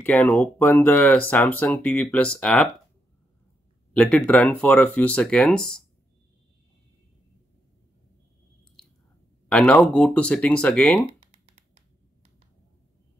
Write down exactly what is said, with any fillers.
You can open the Samsung T V Plus app, let it run for a few seconds, and now go to settings again.